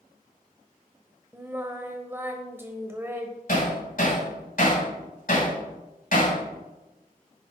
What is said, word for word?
My London Bridge.